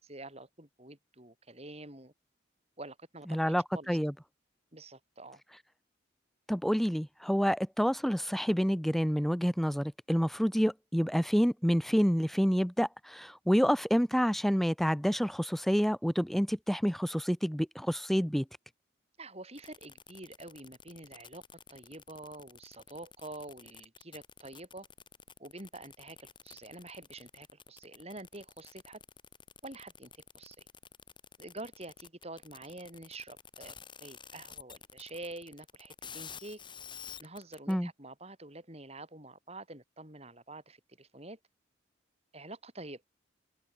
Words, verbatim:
على طول بوِد وكلام و وعلاقتنا ما اتأثّرش العلاقة خالص. طيبة. بالضبط آه. طَب قولي لي، هو التواصل الصحّي بين الجيران من وجهة نظرِك المفروض ي يبقى فين من فين لفين يبدأ، ويُقف إمتى عشان ما يتعدّاش الخصوصية وتبقي أنتِ بتحمي خصوصيتِك ب خصوصية بيتِك؟ لأ، هو في فرق كبير أوي ما بين العلاقة الطيبة والصداقة والجيرة الطيبة، وبين بقى انتهاك الخصوصية، أنا ما احبش انتهاك الخصوصية، لا أنا أنتهك خصوصية حد ولا حد ينتهك خصوصيتي. جارتي هتيجي تقعد معايا نشرب كوباية قهوة والّا شاي، ناكل حتتين كيك، نهزر إمم. ونضحك مع بعض، ولادنا يلعبوا مع بعض، نطمن على بعض في التليفونات، علاقة طيبة.